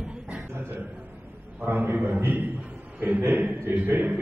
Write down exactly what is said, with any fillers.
Orang pribadi, P T, C S P,